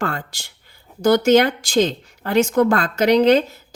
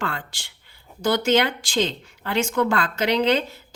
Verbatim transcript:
पाँच, दो तिया छः और इसको भाग करेंगे